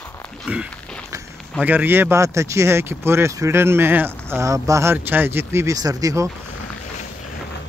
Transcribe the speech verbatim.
मगर ये बात अच्छी है कि पूरे स्वीडन में बाहर चाहे जितनी भी सर्दी हो